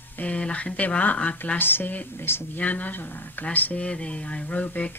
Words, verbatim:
Eh, la gente va a clase de sevillanas o a la clase de aeróbic